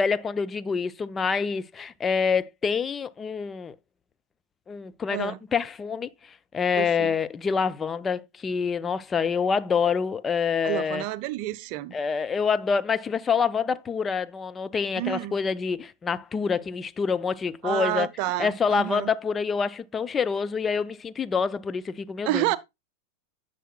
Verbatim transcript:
velha quando eu digo isso, mas é, tem um, um, como é que é, o nome? Hum, Um perfume eu sei. é, de lavanda que, nossa, eu adoro. A lavanda é é, uma delícia. é, eu adoro, mas tipo, é só lavanda pura, não, não tem aquelas Hum. coisas de natura que mistura um monte de Ah, coisa. É tá. só lavanda Uhum. pura e eu acho tão cheiroso e aí eu me sinto idosa por isso, eu fico, meu Deus.